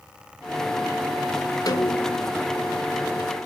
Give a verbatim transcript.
(no speech)